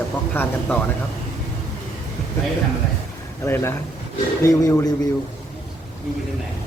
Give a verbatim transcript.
พอกทานกันต่อนะครับไปทำอะไรอะไรนะรีวิวรีวิวรีวิวที่ไหน